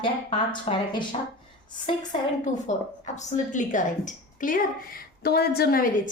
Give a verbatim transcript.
এক পাঁচ ছয় একে সাত six seven two four absolutely correct. Clear? তোমাদের জন্য আমি দিচ্ছি